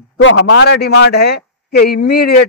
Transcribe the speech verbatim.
तो हमारा डिमांड है कि इमीडिएट